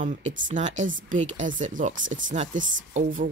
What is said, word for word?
Um, it's not as big as it looks. It's not this over